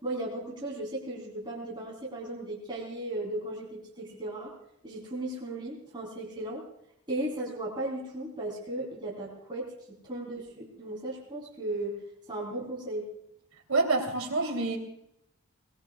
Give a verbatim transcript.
Moi, il y a beaucoup de choses, je sais que je ne veux pas me débarrasser, par exemple, des cahiers de quand j'étais petite, et cetera. J'ai tout mis sous mon lit, enfin, c'est excellent. Et ça se voit pas du tout parce qu'il y a ta couette qui tombe dessus. Donc ça, je pense que c'est un bon conseil. Ouais, bah franchement, je vais